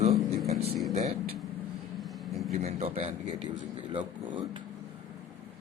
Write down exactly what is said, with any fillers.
So you can see that implement of AND gate using Verilog code.